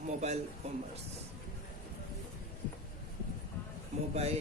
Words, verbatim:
mobile commerce, mobile